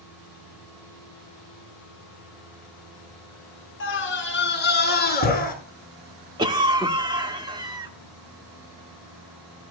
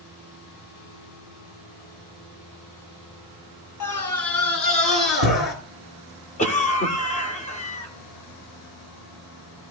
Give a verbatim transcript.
(no speech)